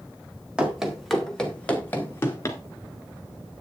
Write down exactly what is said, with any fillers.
(no speech)